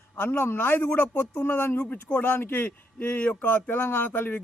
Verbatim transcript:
అన్నం నాయుడు కూడా పొత్తు ఉన్నదని చూపించుకోవడానికి ఈ యొక్క తెలంగాణ తల్లి